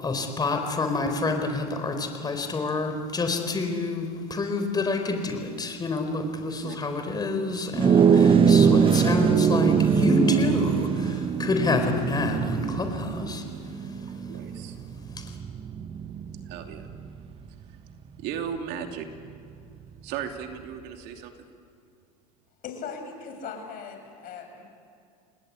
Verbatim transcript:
a spot for my friend that had the art supply store just to prove that I could do it. You know, look, this is how it is, and this is what it sounds like. You too could have an ad on Clubhouse. Nice. Hell yeah. Yo, Magic. Sorry, Figment, you were gonna say something? It's only because I had